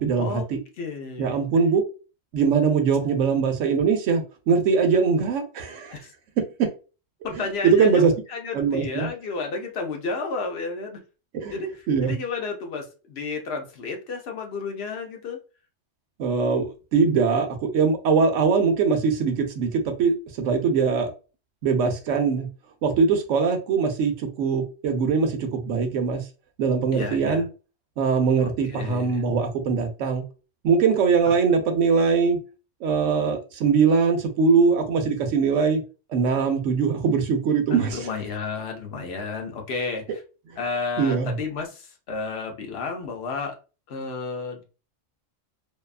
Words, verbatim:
Di dalam hati, Oke. "Ya ampun Bu, gimana mau jawabnya dalam bahasa Indonesia, ngerti aja enggak?" Itu Pertanyaannya kan aja bahasa nggak kan ngerti Mas, ya, ya. gimana kita mau jawab ya kan. Jadi jadi Iya. gimana tuh Mas, di-translate kah sama gurunya gitu? Eee, tidak, aku yang awal-awal mungkin masih sedikit-sedikit, tapi setelah itu dia bebaskan. Waktu itu sekolahku masih cukup ya gurunya masih cukup baik ya Mas, dalam Iya iya. pengertian, eee, mengerti Oke. paham bahwa aku pendatang. Mungkin kalau yang lain dapat nilai, eee, sembilan, sepuluh, aku masih dikasih nilai enam, tujuh, aku bersyukur itu Ah, Mas. lumayan lumayan. Oke, eee, Iya. tadi Mas, eee, bilang bahwa, eee